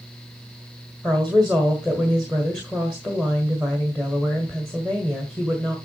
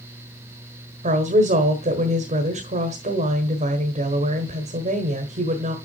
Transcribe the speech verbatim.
Charles resolved that when his brothers crossed the line dividing Delaware and Pennsylvania, he would not